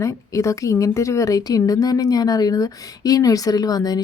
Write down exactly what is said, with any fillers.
ഇതൊക്കെ ഇങ്ങനത്തെ ഒരു വെറൈറ്റി ഉണ്ടെന്ന് തന്നെ ഞാൻ അറിയുന്നത് ഈ നഴ്സറിയിൽ വന്നതിന്